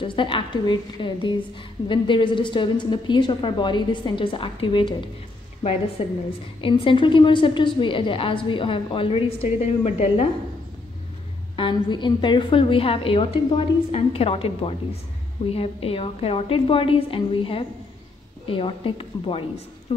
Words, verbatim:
that activate uh, these. When there is a disturbance in the pH of our body, these centers are activated by the signals. In central chemoreceptors, we, as we have already studied, there is medulla, and we, in peripheral we have aortic bodies and carotid bodies. We have carotid bodies and we have aortic bodies.